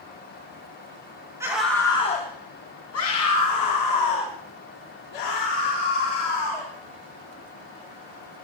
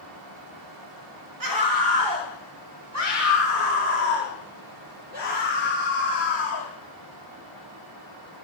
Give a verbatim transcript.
(no speech)